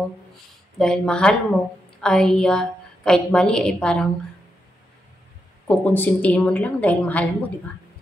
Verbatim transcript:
dahil mahal mo, ay uh, kahit mali ay parang kukonsintihin mo lang dahil mahal mo, di ba?